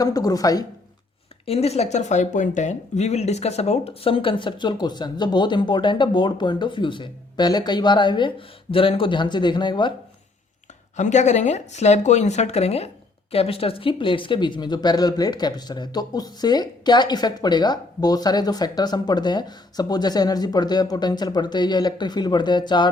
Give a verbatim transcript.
Welcome to Guru five. In this lecture five point ten we will discuss about some conceptual questions जो बहुत important है board point of view से। पहले कई बार आए हुए, जरा इनको ध्यान से देखना एक बार। हम क्या करेंगे, स्लैब को इंसर्ट करेंगे कैपेसिटर्स की प्लेट्स के बीच में, जो पैरेलल प्लेट कैपेसिटर है, तो उससे क्या इफेक्ट पड़ेगा। बहुत सारे जो फैक्टर्स हम पढ़ते हैं, सपोज जैसे एनर्जी पढ़ते हैं, पोटेंशियल पढ़ते हैं, या इलेक्ट्रिक फील्ड पढ़ते हैं, चार्ज